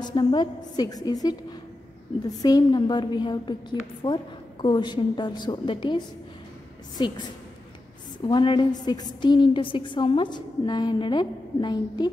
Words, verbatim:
number six. Is it? The same number we have to keep for quotient also, that is six. one hundred sixteen into six how much? nine hundred ninety.